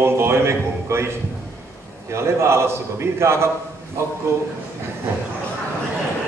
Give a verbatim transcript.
Mondta, hogy még munka is. Ha leválasszuk a birkákat, akkor